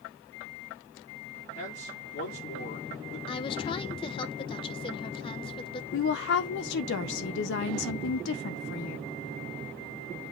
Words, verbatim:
Hence, once more... I was trying to help the Duchess in her plans for the... We will have Mister Darcy design something different for you.